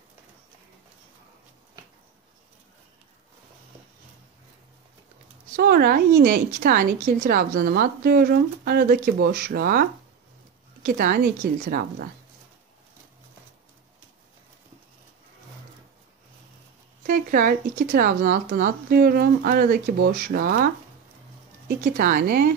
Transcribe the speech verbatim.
Sonra yine iki tane ikili trabzanımı atlıyorum. Aradaki boşluğa iki tane ikili trabzan. Tekrar iki trabzan alttan atlıyorum. Aradaki boşluğa iki tane